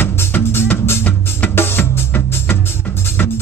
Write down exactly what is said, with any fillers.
(no speech)